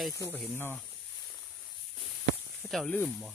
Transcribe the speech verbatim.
คือเห็นเนาะเขาเจ้าลืมบ่